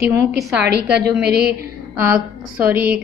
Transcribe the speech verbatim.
हूँ कि साड़ी का जो मेरे सॉरी